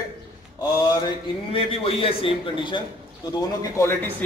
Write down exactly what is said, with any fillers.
और इनमें भी वही है सेम कंडीशन, तो दोनों की क्वालिटी